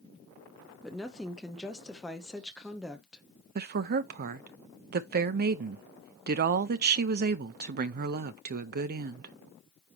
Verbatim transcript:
But nothing can justify such conduct. But for her part, the fair maiden did all that she was able to bring her love to a good end.